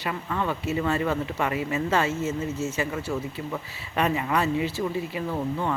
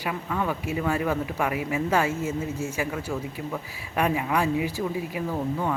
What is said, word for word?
ശേഷം ആ വക്കീലുമാർ വന്നിട്ട് പറയും എന്തായി എന്ന് വിജയശങ്കർ ചോദിക്കുമ്പോൾ ആ ഞങ്ങൾ അന്വേഷിച്ചു കൊണ്ടിരിക്കുന്നത് ഒന്നും